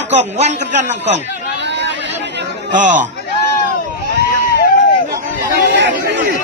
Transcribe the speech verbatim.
Kong, wan kerja nangkong. Oh.